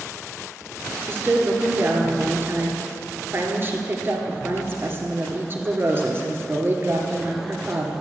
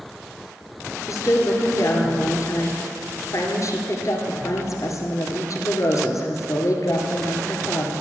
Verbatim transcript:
She stood looking down on one hand. Finally, she picked out the finest specimen of each of the roses and slowly dropped them on her palm.